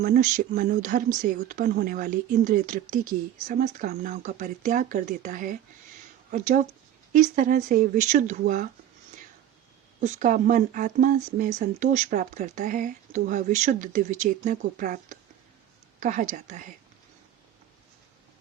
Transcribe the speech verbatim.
मनुष्य मनोधर्म से उत्पन्न होने वाली इंद्रिय तृप्ति की समस्त कामनाओं का परित्याग कर देता है और जब इस तरह से विशुद्ध हुआ उसका मन आत्मा में संतोष प्राप्त करता है तो वह विशुद्ध दिव्य चेतना को प्राप्त कहा जाता है।